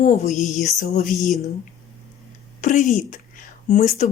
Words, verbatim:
мову її солов'їну. Привіт! Ми з тобою